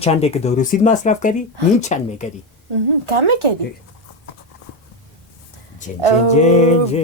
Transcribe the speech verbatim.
چند دقیقه دو رسید مصرف کردی؟ نیم چند میکردی؟ کم میکردی؟ جن جن جن جن